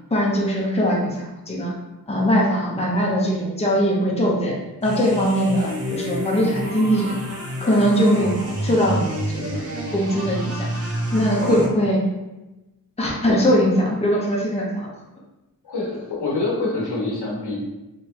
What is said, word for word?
不然就是刻板印象，这个呃卖房买卖的这种交易会骤减，那这方面的比如说房地产经纪人可能就会受到这个工资的影响，那会不会很受影响？如果说是这样的话，会，我觉得会很受影响，比